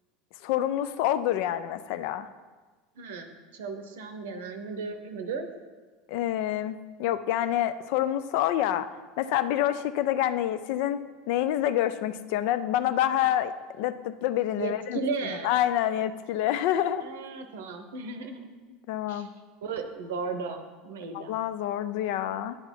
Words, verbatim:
Sorumlusu odur yani mesela. Ha, çalışan genel müdür müdür? Ee, yok yani sorumlusu o ya. Mesela biri o şirkete geldi, sizin neyinizle görüşmek istiyorum dedi. Bana daha dıt dıtlı birini verir Yetkili. misiniz? Aynen, yetkili. Ha, tamam. Tamam. Bu zordu ama iyiydi. Allah zordu ya.